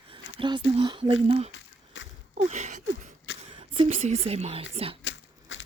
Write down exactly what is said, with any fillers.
різного лайна. Ой, цим всі і займаються.